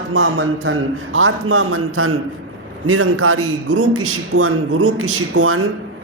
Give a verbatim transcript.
आत्मा मंथन आत्मा मंथन निरंकारी गुरु की शिकवण गुरु की शिकवण